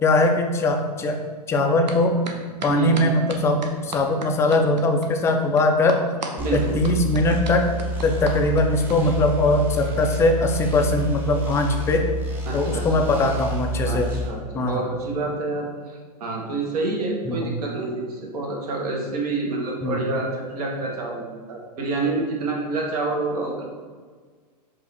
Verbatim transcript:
क्या है कि चा, चा, चावल को पानी में मतलब साबुत मसाला जो होता है उसके साथ उबाल कर तीस मिनट तक तकरीबन इसको मतलब और सत्तर से अस्सी परसेंट मतलब आँच पे तो उसको मैं पकाता हूँ अच्छे से। अच्छा, तो हाँ बहुत अच्छी बात है यार। हाँ, तो ये सही है, कोई हाँ दिक्कत नहीं है, इससे बहुत अच्छा, इससे भी मतलब हाँ बढ़िया अच्छा खिला खिला चावल बनता है। बिरयानी में जितना खिला चावल होगा उतना